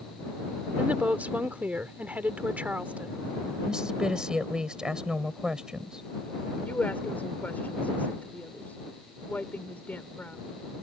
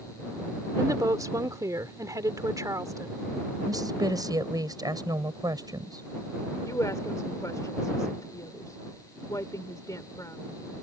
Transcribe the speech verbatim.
Then the boat swung clear and headed toward Charleston. Missus Bittacy, at least, asked no more questions. "You ask him some questions," he said to the others, wiping his damp brow.